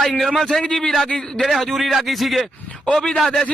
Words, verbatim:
ਭਾਈ ਨਿਰਮਲ ਸਿੰਘ ਜੀ ਵੀ ਰਾਗੀ ਜਿਹੜੇ ਹਜੂਰੀ ਰਾਗੀ ਸੀਗੇ ਉਹ ਵੀ ਦੱਸਦੇ ਸੀ